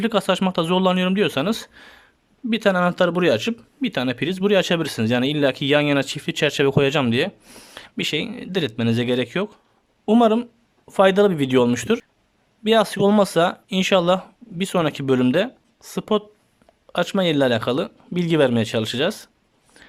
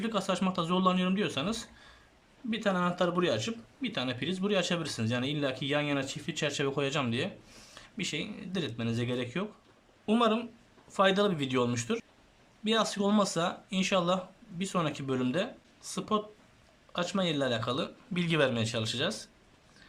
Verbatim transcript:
Aplikasyon açmakta zorlanıyorum diyorsanız bir tane anahtarı buraya açıp bir tane priz buraya açabilirsiniz. Yani illaki yan yana çiftli çerçeve koyacağım diye bir şey diretmenize gerek yok. Umarım faydalı bir video olmuştur. Bir aksilik olmazsa inşallah bir sonraki bölümde spot açma yeriyle alakalı bilgi vermeye çalışacağız.